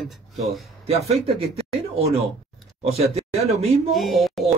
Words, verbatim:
¿Te afecta que estén o no? O sea, ¿te da lo mismo y, o, o